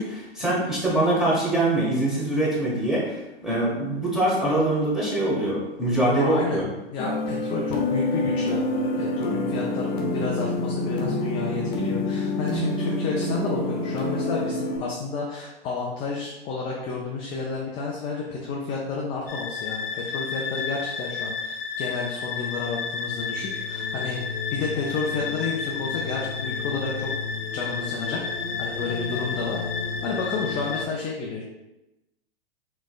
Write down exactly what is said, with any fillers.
sen işte bana karşı gelme, izinsiz üretme diye e, bu tarz aralarında da şey oluyor, mücadele oluyor. Yani petrol çok büyük bir güç. Petrolün fiyatlarının biraz artması biraz dünyayı etkiliyor. Ben şimdi Türkiye açısından da bakıyorum. Şu an mesela bizim aslında avantaj olarak gördüğümüz şeylerden bir tanesi bence petrol fiyatlarının artmaması yani. Petrol fiyatları gerçekten şu an genel son yıllara baktığımızda düşük. Hani bir de petrol fiyatları yüksek olsa gerçekten ülke olarak çok canımız yanacak. Hani böyle bir durum da var. Hani bakalım şu an mesela şey geliyor.